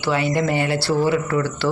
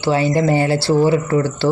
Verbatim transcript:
അതിൻ്റെ മേലെ ചോറിട്ട് കൊടുത്തു.